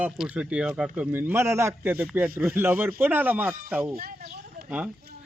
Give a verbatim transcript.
बापूसाठी हो का कमी मला लागते तर पेट्रोलला बरं कोणाला मागता हो हां